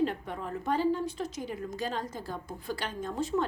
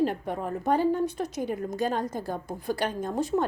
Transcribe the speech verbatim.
ነበሩ አሉ። ባልና ሚስቶች አይደሉም፣ ገና አልተጋቡም፣ ፍቅረኛሞች ማለት